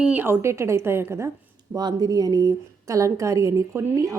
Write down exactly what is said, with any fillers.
outdated అవుతాయో కదా, బాందిని అని, కలంకారీ అని కొన్ని